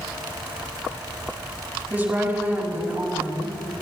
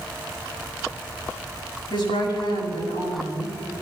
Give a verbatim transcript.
His right hand is on me.